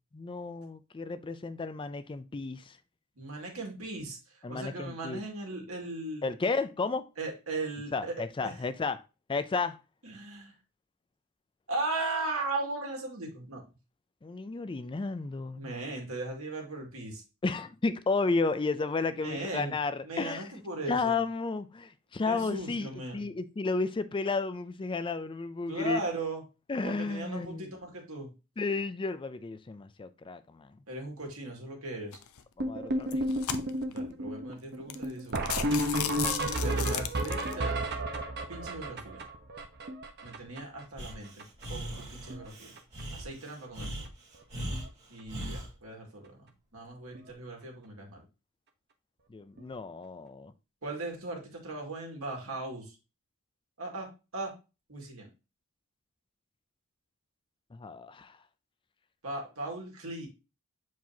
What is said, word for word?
No, ¿qué representa el Mannequin Peace? Mannequin Peace. El O sea, que me Mannequin Peace. manejen el, ¿El el, qué? ¿Cómo? el, el- Hexa, eh, hexa, hexa, hexa. ¡Ah! Un lanzamiento. No. Un niño orinando. Men, te dejas llevar por el Peace. Obvio, y esa fue la que me hizo Men, ganar. me ganaste por eso. Chamo, Qué chamo, sucio, sí, men. sí, si lo hubiese pelado me hubiese ganado, no me lo puedo creer. Claro, porque tenía unos Ay, puntitos más que tú. señor, papi, que yo soy demasiado crack, man. Eres un cochino, eso es lo que eres. Vamos a ver otra vez. Dale, pero voy a ponerte preguntas de diez segundos. Geografía. Pinche geografía. Me tenía hasta la mente con tu pinche geografía. Hacéis trampa con eso. Y ya, voy a dejar todo lo demás. Nada más voy a editar geografía porque me caes mal. Dios, no. ¿Cuál de estos artistas trabajó en Bauhaus? Ah, ah, ah, Wisin y Yandel. Ah, Pa Paul Klee.